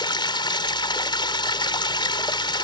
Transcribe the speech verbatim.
(no speech)